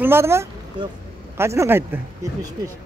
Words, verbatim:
Qilmadimi? Yo'q. Qanchadan qaytdi? yetmish besh.